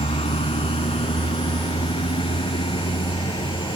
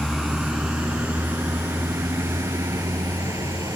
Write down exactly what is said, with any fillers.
(no speech)